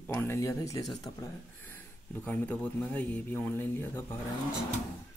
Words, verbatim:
Online लिया था इसलिए सस्ता पड़ा है, दुकान में तो बहुत महंगा। ये भी ऑनलाइन लिया था बारह इंच।